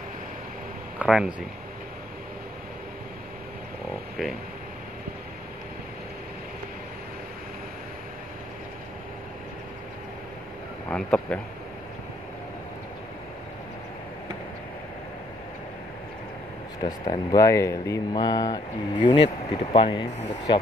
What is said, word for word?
Keren sih. Oke. Mantap ya. Sudah standby lima unit di depan ini untuk siap